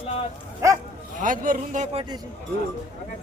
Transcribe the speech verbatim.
हात भरून पाठीशी